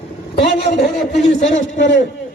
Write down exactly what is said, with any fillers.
পালন ধরে police arrest করে